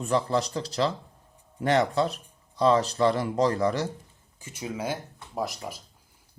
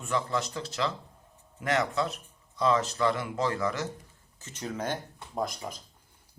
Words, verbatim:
uzaklaştıkça ne yapar? Ağaçların boyları küçülmeye başlar.